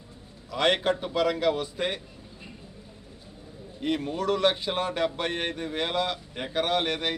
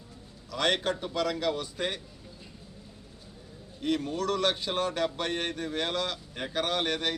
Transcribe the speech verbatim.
ఆయకట్టు పరంగా వస్తే ఈ మూడు లక్షల డెబ్బై ఐదు వేల ఎకరాలు ఏదైతే